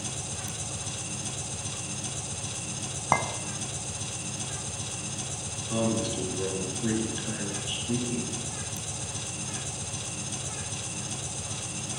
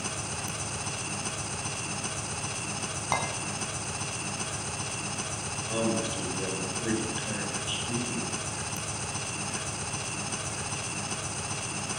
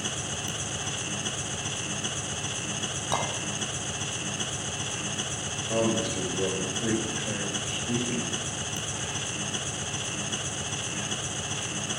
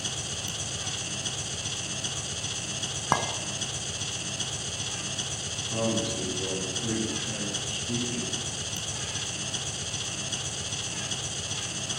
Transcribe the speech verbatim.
Oh, this is level three, squeaky.